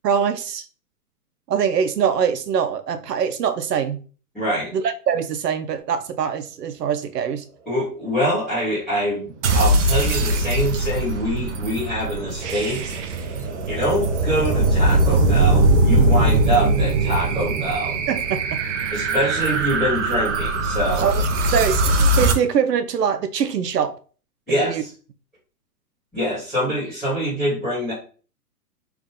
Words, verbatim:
price. I think it's not it's not a it's not the same. Right. The logo is the same, but that's about as, as far as it goes. Well, I I I'll tell you the same thing we we have in the States. You don't go to Taco Bell, you wind up at Taco Bell. Especially if you've been drinking. So oh, so it's it's the equivalent to like the chicken shop. Yes. You... Yes, somebody somebody did bring that